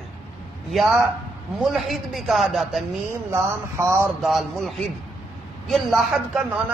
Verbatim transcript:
या मुल्हिद भी कहा जाता है, मीम लाम हार दाल मुल्हिद। ये लाहद का माना